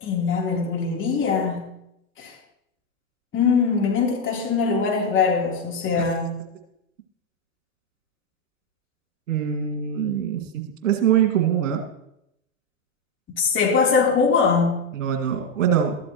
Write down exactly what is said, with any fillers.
En la verdulería. Mm, mi mente está yendo a lugares raros, o sea, Mm, es muy común, ¿ah? ¿se puede hacer jugo? No, no. Bueno,